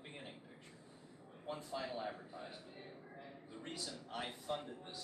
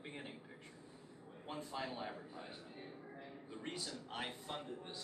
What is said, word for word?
Beginning picture. One final advertisement. The reason I funded this